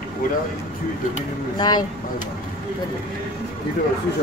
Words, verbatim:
Oder in Tüte, wie du willst. Nein. Einmal. Geht oder sicher?